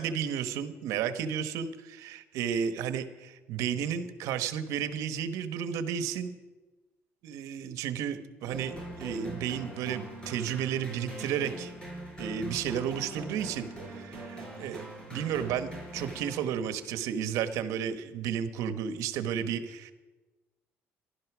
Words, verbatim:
de bilmiyorsun, merak ediyorsun. Ee, hani beyninin karşılık verebileceği bir durumda değilsin. Ee, çünkü hani e, beyin böyle tecrübeleri biriktirerek e, bir şeyler oluşturduğu için e, bilmiyorum, ben çok keyif alıyorum açıkçası izlerken böyle bilim kurgu, işte böyle bir